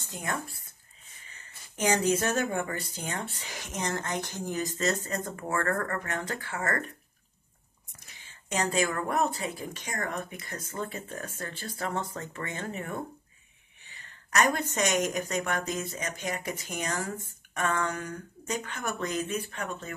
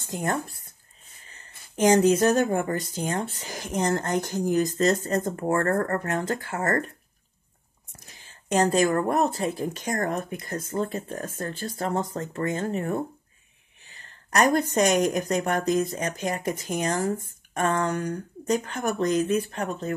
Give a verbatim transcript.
stamps. And these are the rubber stamps, and I can use this as a border around a card. And they were well taken care of because look at this. They're just almost like brand new. I would say if they bought these at Packets Hands, um, they probably, these probably